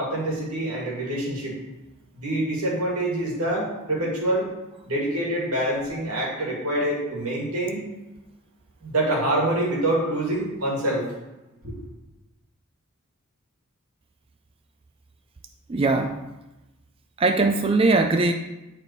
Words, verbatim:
authenticity and relationship. The disadvantage is the perpetual, dedicated balancing act required to maintain that harmony without losing oneself. Yeah, I can fully agree